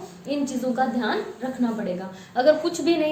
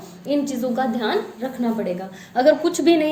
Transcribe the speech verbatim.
इन चीज़ों का ध्यान रखना पड़ेगा। अगर कुछ भी नहीं